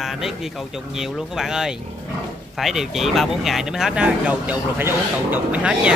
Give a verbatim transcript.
À, nếp ghi cầu trùng nhiều luôn các bạn ơi. Phải điều trị ba bốn ngày nữa mới hết á. Cầu trùng rồi phải uống cầu trùng mới hết nha.